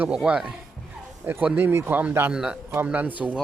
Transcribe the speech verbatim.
เขาบอกว่าไอ้คนที่มีความดันอะความดันสูง